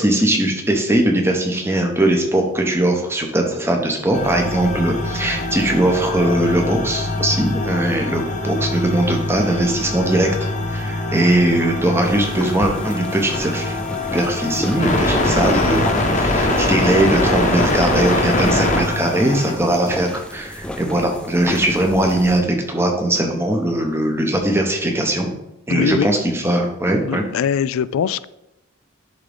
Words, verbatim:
Ici, tu essayes de diversifier un peu les sports que tu offres sur ta salle de sport. Par exemple, si tu offres euh, le boxe aussi, euh, le boxe ne demande pas d'investissement direct et tu auras juste besoin d'une petite superficie, une petite salle de, je dirais, de trente mètres carrés ou bien vingt-cinq mètres carrés, ça fera l'affaire. Et voilà, je, je suis vraiment aligné avec toi concernant le, le, le, la diversification. Et oui, je oui. pense qu'il faut... Ouais, ouais. Et je pense